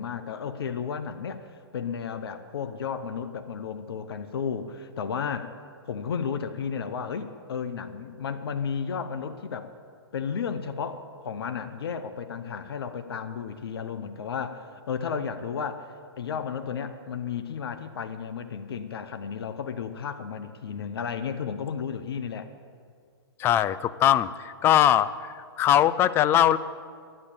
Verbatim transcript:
มากแต่โอเครู้ว่าหนังเนี่ยเป็นแนวแบบพวกยอดมนุษย์แบบมารวมตัวกันสู้แต่ว่าผมก็เพิ่งรู้จากพี่เนี่ยแหละว่าเฮ้ยเออหนังมันมันมียอดมนุษย์ที่แบบเป็นเรื่องเฉพาะของมันอ่ะแยกออกไปต่างหากให้เราไปตามดูอีกทีอารมณ์เหมือนกับว่าเออถ้าเราอยากรู้ว่าไอ้ยอดมนุษย์ตัวเนี้ยมันมีที่มาที่ไปยังไงมันถึงเก่งกาจขนาดนี้เราก็ไปดูภาคของมันอีกทีหนึ่งอะไรเงี้ยคือผมก็เพิ่งรู้จากพี่นี่แหละใช่ถูกต้องก็เขาก็จะเล่า